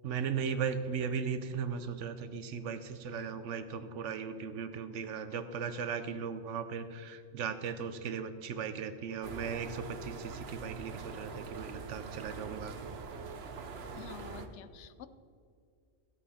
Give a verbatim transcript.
मैंने नई बाइक भी अभी ली थी ना, मैं सोच रहा था कि इसी बाइक से चला जाऊंगा एकदम पूरा यूट्यूब यूट्यूब देख रहा। जब पता चला कि लोग वहाँ पे जाते हैं तो उसके लिए अच्छी बाइक रहती है, और मैं एक सौ पच्चीस सीसी की बाइक लेके सोच रहा था कि मैं लद्दाख चला जाऊंगा। हाँ, और क्या। और